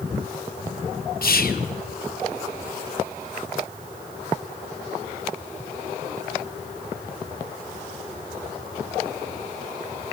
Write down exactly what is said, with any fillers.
Cute.